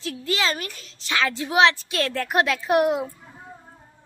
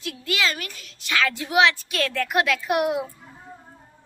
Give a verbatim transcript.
Lipstick দিয়ে আমি সাজবো আজকে। দেখো দেখো